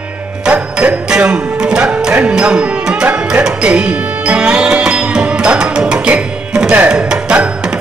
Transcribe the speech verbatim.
தக்கச்சம் தக்கண்ணம் தக்கத்தை தக்கிட்ட